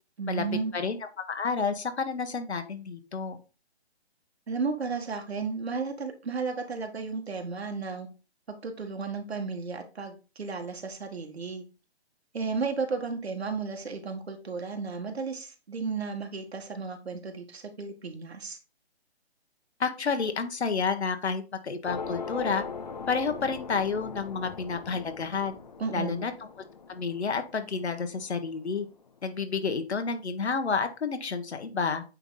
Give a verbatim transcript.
Malapit Hmm. pa rin ang mga aral sa karanasan natin dito. Alam mo para sa'kin mahala tal mahalaga talaga yung tema ng pagtutulungan ng pamilya at pagkilala sa sarili. Eh, may iba pa bang tema mula sa ibang kultura na madalis ding na makita sa mga kwento dito sa Pilipinas? Actually, ang saya na kahit magkaiba ang kultura, pareho pa rin tayo ng mga pinapahalagahan, lalo na Mm. tungkol sa pamilya at pagkilala sa sarili. Nagbibigay ito ng ginhawa at koneksyon sa iba.